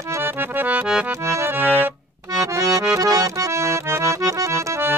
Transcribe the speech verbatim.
(no speech)